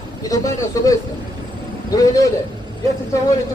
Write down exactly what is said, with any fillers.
І до мене особисто. Дорогі люди, я це говорю.